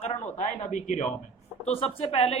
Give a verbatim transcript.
मरण होता है नबी की रियाओं में। तो सबसे पहले